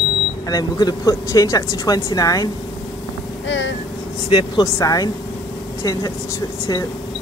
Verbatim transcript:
And then we're going to put change that to twenty-nine. Uh. See the plus sign. Change that to, to